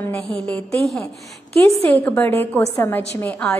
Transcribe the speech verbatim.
नहीं लेते हैं। किस एक बड़े को समझ में आ